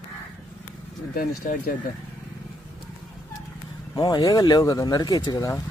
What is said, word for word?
దాన్ని స్టార్ట్ చేద్దాం. మో ఏగలు లేవు కదా, నరికేయచ్చు కదా.